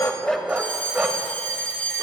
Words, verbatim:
(no speech)